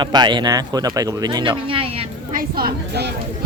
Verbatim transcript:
เอาไปนะคนเอาไปกับเป็นยังดอกให้สอน